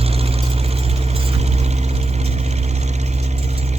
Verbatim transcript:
(no speech)